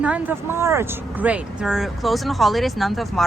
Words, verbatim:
ninth of March. Great. They're closed on holidays, ninth of March.